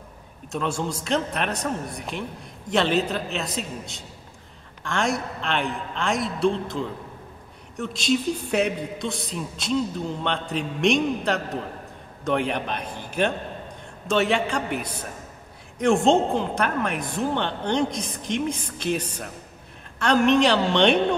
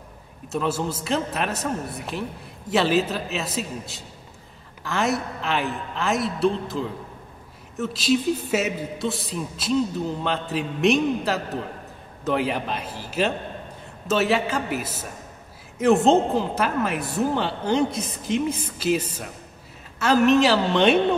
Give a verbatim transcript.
Então nós vamos cantar essa música, hein? E a letra é a seguinte: ai, ai, ai, doutor, eu tive febre, tô sentindo uma tremenda dor. Dói a barriga, dói a cabeça. Eu vou contar mais uma antes que me esqueça. A minha mãe não